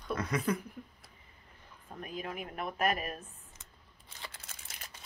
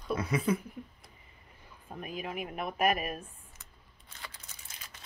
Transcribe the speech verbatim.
Some of you don't even know what that is.